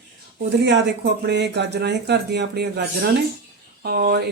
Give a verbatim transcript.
ਉਹਦੇ ਲਈ ਆ ਦੇਖੋ ਆਪਣੇ ਗਾਜਰਾਂ, ਇਹ ਘਰ ਦੀਆਂ ਆਪਣੀਆਂ ਗਾਜਰਾਂ ਨੇ ਔਰ